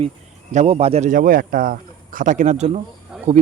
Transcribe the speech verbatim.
যাব বাজারে যাব একটা খাতা কেনার জন্য। খুবই